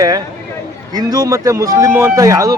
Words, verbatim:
ಹಿಂದೂ ಮತ್ತು ಮುಸ್ಲಿಮು ಅಂತ ಯಾವುದೂ